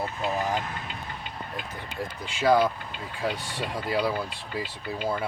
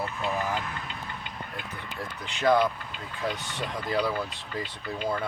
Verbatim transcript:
at, at the shop because uh, the other one's basically worn out.